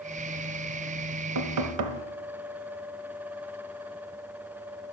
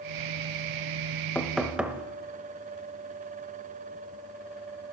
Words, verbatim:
(no speech)